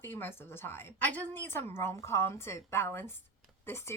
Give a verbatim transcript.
most of the time. I just need some rom-com to balance this